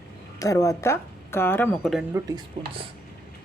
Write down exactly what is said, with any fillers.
తర్వాత కారం ఒక రెండు టీ స్పూన్స్,